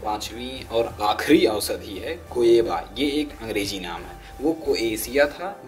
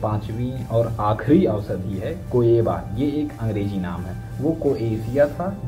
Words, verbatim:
पांचवी और आखिरी औषधि है कोएबा। ये एक अंग्रेजी नाम है। वो कोएशिया था